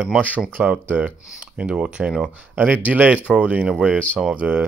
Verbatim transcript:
mushroom cloud there in the volcano, and it delayed probably in a way some of the